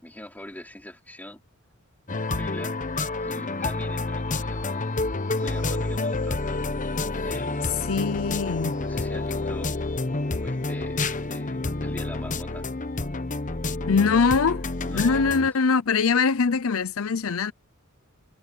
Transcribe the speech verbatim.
Mi género favorito es ciencia ficción. Y también es muy romántica, me gusta. Sí. No sé si has visto este, este, El Día de la Marmota. No, no, no, no, no, pero ya hay varias gente que me lo está mencionando.